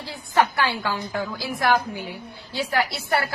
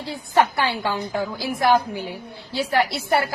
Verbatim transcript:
सबका एनकाउंटर हो, इंसाफ मिले। ये इस सरकार